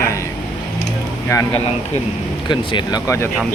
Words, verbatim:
งานกำลังขึ้นขึ้นเสร็จแล้วก็จะทำ